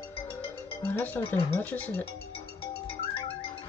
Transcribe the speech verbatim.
完了，手对我就是。